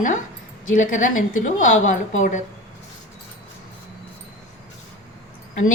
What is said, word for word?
జీలకర్ర, మెంతులు, ఆవాలు పౌడర్